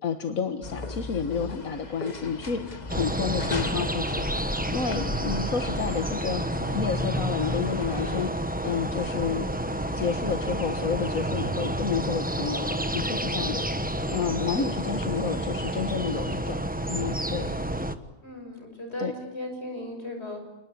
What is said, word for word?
呃，主动一下，其实也没有很大的关系，你去很多的情况下，因为说实在的，这个你也说到了，一个对男生，嗯，就是结束了之后，所谓的结束以后，不能作为朋友，的确是这样的。嗯，男女之间是没有就是真正的友谊的。嗯，对。嗯，我觉得今天听您这个